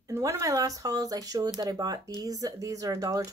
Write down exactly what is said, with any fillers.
In one of my last hauls, I showed that I bought these. These are one dollar